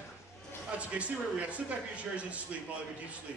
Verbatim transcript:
That's okay. Stay where we're at. Sit back in your chairs and sleep while I have a deep sleep.